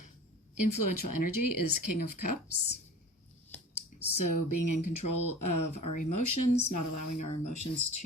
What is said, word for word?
Influential energy is King of Cups. So being in control of our emotions, not allowing our emotions